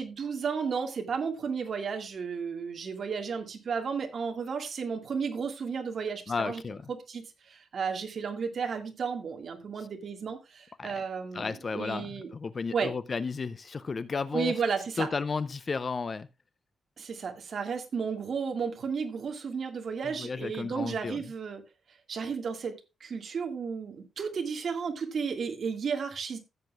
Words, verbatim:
douze ans, non, c'est pas mon premier voyage, heu, j'ai voyagé un petit peu avant, mais en revanche, c'est mon premier gros souvenir de voyage, parce Ah qu'avant OK, j'étais ouais. trop petite. Heu, j'ai fait l'Angleterre à huit ans, bon, il y a un peu moins de dépaysement, Ouais, ça hem reste, ouais, voilà, et européani ouais. européanisé. C'est sûr que le Oui, Gabon, voilà, c'est c'est ça. totalement différent, ouais. C'est ça, ça reste mon gros mon premier gros souvenir de Un voyage voyage avec et un donc grand V, ouais. j'arrive, heu, j'arrive dans cette culture où tout est différent, tout est est est hiérarchisé